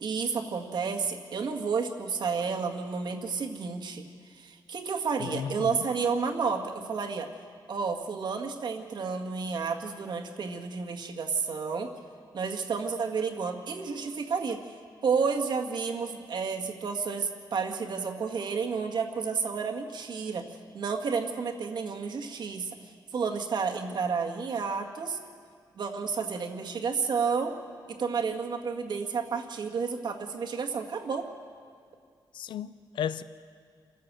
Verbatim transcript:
e isso acontece, eu não vou expulsar ela no momento seguinte. O que que eu faria? Eu lançaria uma nota. Eu falaria, ó, oh, fulano está entrando em atos durante o período de investigação, nós estamos averiguando, e justificaria, pois já vimos é, situações parecidas ocorrerem onde a acusação era mentira, não queremos cometer nenhuma injustiça. Fulano está, entrará em atos, vamos fazer a investigação e tomaremos uma providência a partir do resultado dessa investigação. Acabou. Sim, é